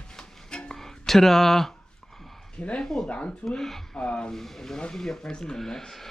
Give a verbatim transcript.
Ta-da! Can I hold on to it? Um, and then I'll give you a price in the next